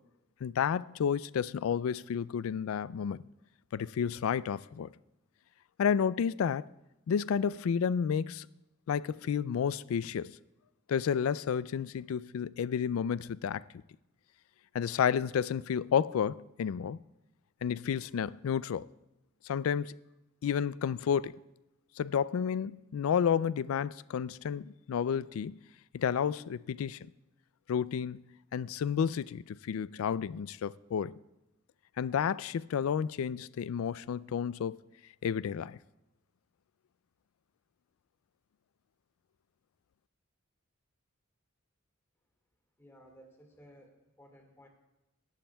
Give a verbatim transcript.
And that choice doesn't always feel good in the moment, but it feels right afterward. And I noticed that this kind of freedom makes like a feel more spacious. There's a less urgency to fill every moment with the activity. And the silence doesn't feel awkward anymore, and it feels neu- neutral, sometimes even comforting. So dopamine no longer demands constant novelty, it allows repetition, routine, and simplicity to feel grounding instead of boring. And that shift alone changes the emotional tones of everyday life. Yeah, that's such a important point.